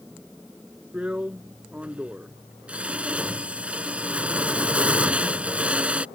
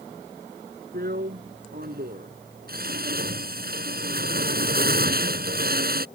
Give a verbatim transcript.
Grill on door.